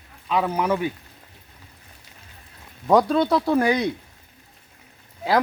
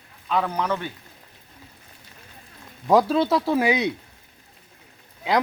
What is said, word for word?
আর মানবিক। ভদ্রতা তো নেই।